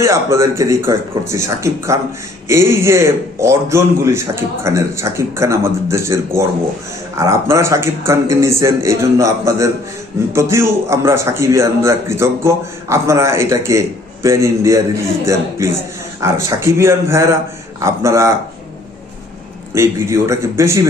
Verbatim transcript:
আপনাদেরকে রিকোয়েস্ট করছি, শাকিব খান এই যে অর্জনগুলি শাকিব খানের, শাকিব খান আমাদের দেশের গর্ব, আর আপনারা শাকিব খানকে নিছেন, এই জন্য আপনাদের প্রতিও আমরা সাকিবিয়ানরা কৃতজ্ঞ। আপনারা এটাকে pan India release then please. আর সাকিবিয়ান ভাইয়েরা আপনারা এই ভিডিওটাকে বেশি